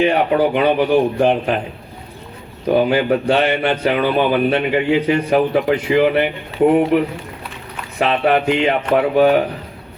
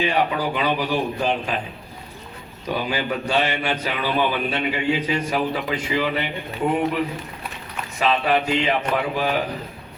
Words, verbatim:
આપણો ઘણો બધો ઉદ્ધાર થાય. તો અમે બધા એના ચરણોમાં વંદન કરીએ છીએ. સૌ તપસ્વીઓને ખૂબ સાતાથી આ પર્વ